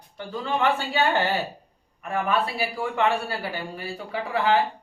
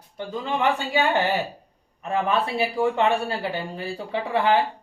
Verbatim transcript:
तो दोनों अभाज्य संख्या है और अभाज्य संख्या कोई पारे से न घटे, तो कट रहा है